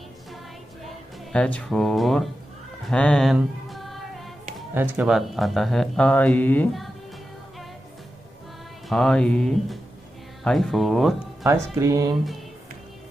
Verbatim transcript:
H for hen, H के बाद आता है I, I, I for ice cream,